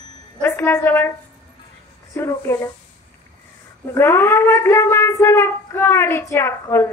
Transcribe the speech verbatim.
बस क्लासजवळ सुरू केलं. गावातल्या माणसाला काडीची अक्कल